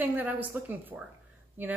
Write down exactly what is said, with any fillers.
thing that I was looking for, you know?